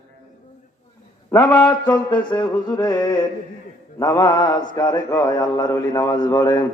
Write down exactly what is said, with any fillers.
নামাজ চলতেছে হুজুরে, নামাজ কারে কয়? আল্লাহর ওলি নামাজ পড়েন।